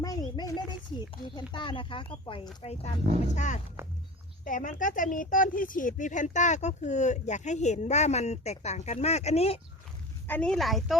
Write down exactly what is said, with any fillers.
ไม่ไม่ไม่ได้ฉีดวีแพนต้านะคะก็ปล่อยไปตามธรรมชาติแต่มันก็จะมีต้นที่ฉีดวีแพนต้าก็คืออยากให้เห็นว่ามันแตกต่างกันมากอันนี้อันนี้หลายต้น